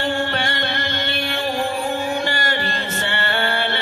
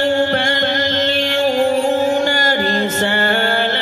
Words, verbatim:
يبلغون رسالة